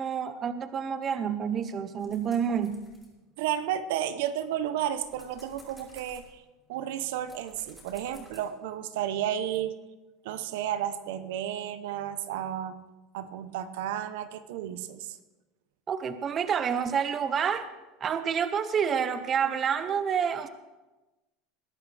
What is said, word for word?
¿A dónde podemos viajar? Para Resorts, ¿a dónde podemos ir? Realmente yo tengo lugares, pero no tengo como que un resort en sí. Por ejemplo, me gustaría ir, no sé, a las Terrenas, a, a Punta Cana, ¿qué tú dices? Ok, pues mí también, o sea, el lugar, aunque yo considero que hablando de,